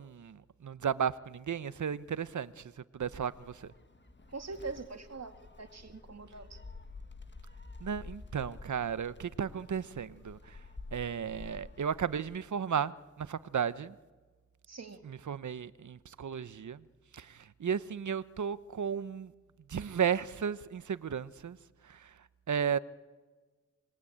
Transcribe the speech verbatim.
não desabafa com ninguém, ia ser interessante se eu pudesse falar com você. Com certeza, pode falar. Tá te incomodando. Não, então, cara, o que que tá acontecendo? É, eu acabei de me formar na faculdade. Sim. Me formei em psicologia. E assim, eu tô com diversas inseguranças. É,